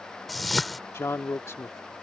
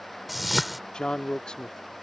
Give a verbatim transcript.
John Rokesmith.